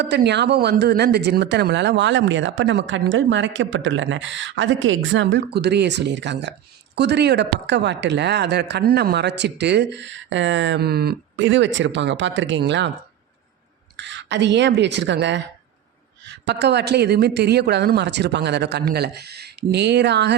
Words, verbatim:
ஞாபகம் வந்ததுன்னா இந்த ஜென்மத்தை நம்மளால் வாழ முடியாது. அப்போ நம்ம கண்கள் மறைக்கப்பட்டுள்ளன. அதுக்கு எக்ஸாம்பிள் குதிரையை சொல்லியிருக்காங்க. குதிரையோட பக்கவாட்டில் அதை கண்ணை மறைச்சிட்டு இது வச்சுருப்பாங்க, பார்த்துருக்கீங்களா? அது ஏன் அப்படி வச்சுருக்காங்க? பக்கவாட்டில் எதுவுமே தெரியக்கூடாதுன்னு மறைச்சிருப்பாங்க அதோட கண்களை. நேராக